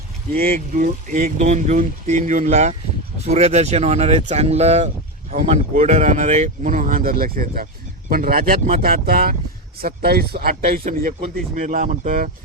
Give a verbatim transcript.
एक जून एक दोन जून तीन जूनला सूर्यदर्शन होणार आहे, चांगलं हवामान कोरडं राहणार आहे म्हणून हा अंदाज लक्षात येतात. पण राज्यात मात्र आता सत्तावीस अठ्ठावीस आणि एकोणतीस मेला म्हणतं